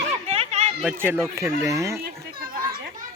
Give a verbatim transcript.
बच्चे लोग खेल रहे हैं।